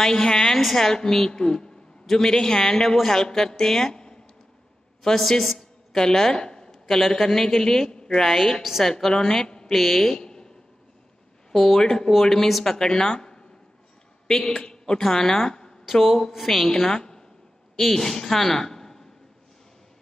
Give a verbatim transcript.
My hands help me to, जो मेरे hand है वो हेल्प करते हैं। फर्स्ट इज कलर, कलर करने के लिए right, circle on it, play, hold, hold means पकड़ना, पिक उठाना, थ्रो फेंकना, ईट खाना।